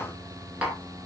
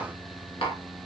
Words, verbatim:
(no speech)